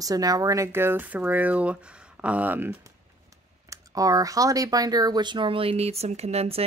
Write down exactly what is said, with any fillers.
So now we're going to go through um, our holiday binder, which normally needs some condensing.